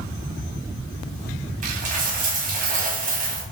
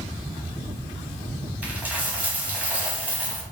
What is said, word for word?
(no speech)